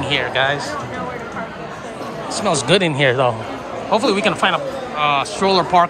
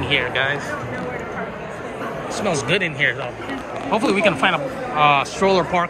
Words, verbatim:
here, guys. It smells good in here, though. Hopefully we can find a uh, stroller park